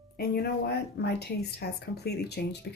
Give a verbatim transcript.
And you know what? My taste has completely changed because